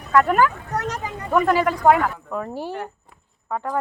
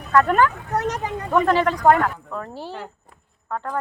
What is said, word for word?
কার জন্য? কোন তো নেল পালিশ পরে না। অর্নি